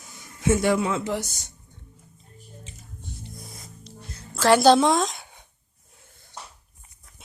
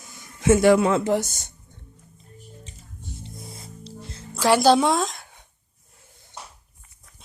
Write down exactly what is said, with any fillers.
That my bus. Grandma?